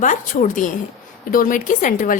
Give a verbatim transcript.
बार छोड़ दिए हैं डोरमेट के सेंटर वाली